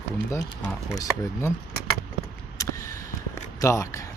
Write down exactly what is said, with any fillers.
Секунда. А, ось видно. Так,